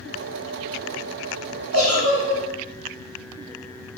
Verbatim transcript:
(no speech)